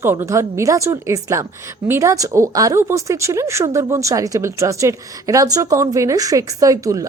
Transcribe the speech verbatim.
কর্ণধার মিরাজুল ইসলাম মিরাজ ও আরও উপস্থিত ছিলেন সুন্দরবন চ্যারিটেবল ট্রাস্টের রাজ্য কনভেনর শেখ সাইদুল্লাহ।